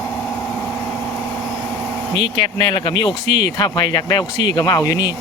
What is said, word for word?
มีแก๊สแน่แล้วก็มีออกซิถ้าใครอยากได้ออกซิก็มาเอาอยู่นี่